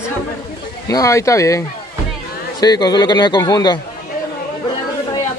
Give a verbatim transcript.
No, ahí está bien. Sí, con eso lo que no se confunda.